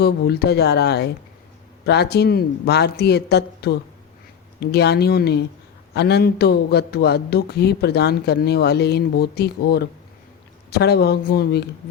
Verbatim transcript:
वो भूलता जा रहा है। प्राचीन भारतीय तत्व ज्ञानियों ने अनंतोगत्वा दुख ही प्रदान करने वाले इन भौतिक और क्षणभंगुर